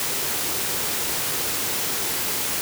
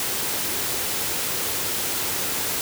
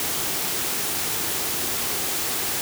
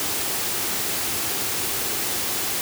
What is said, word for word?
(no speech)